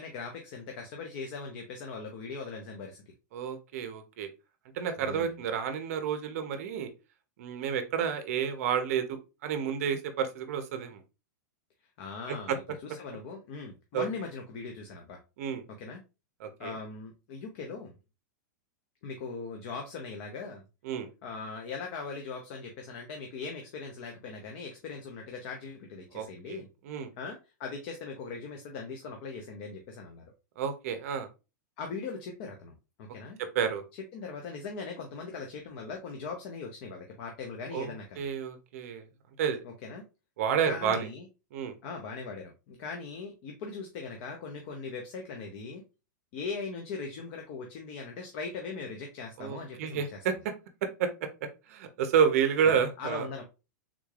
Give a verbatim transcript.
Graphics ఎంత కష్టపడి చేసామని చెప్పేసని వాళ్ళొక వీడియో వదలాల్సిన పరిస్థితి. ఓకే. ఓకే. అంటే హ్మ్. నాకర్థమైతుంది. రానున్న రోజుల్లో మరి హ్మ్. మేమెక్కడ ఏఐ వాడలేదు అని ముందే ఏసే పరిస్థితి కూడా వస్తదేమో. ఆ! ఇప్పుడు చూసావా నువ్వు? హ్మ్. మొన్న ఈ ఓకే. మధ్యన ఒక వీడియో చూసానబ్బా! హ్మ్. ఓకేనా? ఓకే. ఆహ్, హ్మ్. యూకేలో మీకు జాబ్స్ ఉన్నాయి ఇలాగా హ్మ్. ఆహ్, ఎలా కావాలి జాబ్స్ అని చెప్పేసనంటే మీకు ఏం ఎక్స్‌పీరియన్స్ లేకపోయినా గాని ఎక్స్‌పీరియన్స్ ఉన్నట్టుగా చాట్‌జీపీటీలో ఇచ్చేసేయండి. ఓకే. హ్మ్. ఆ! అది ఇచ్చేస్తే మీకు ఒక రెజ్యూమ్ ఇస్తది. దాన్ని తీసుకొని అప్లై చేసేయండి అని చెప్పేసనన్నారు. ఓకే. ఆ! ఆ వీడియోలో చెప్పారతను. ఓకే. ఓకేనా? చెప్పారు. చెప్పిన తర్వాత నిజంగానే కొంతమందికి అలా చేయటం వల్ల కొన్ని జాబ్స్ అనేవి వచ్చినాయి వాళ్ళకి పార్ట్ టైమ్‌లు గాని ఏదన్నా ఓకే. కానీ. ఓకే. అంటే ఓకేనా? వాడారు కానీ బానే. హ్మ్. ఆ! బానే వాడారు. కానీ ఇప్పుడు చూస్తే గనక కొన్ని కొన్ని వెబ్‌సైట్‌లనేది ఏఐ నుంచి రెజ్యూమ్ గనక వచ్చింది అనంటే స్ట్రెయిట్ అవే మేము రిజెక్ట్ చేస్తాము అని ఓకే. చెప్పేసని వచ్చేస్తుంది. సో, వీళ్ళు గూడా అది. ఆ! అలా ఉందన